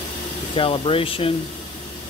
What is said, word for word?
the calibration,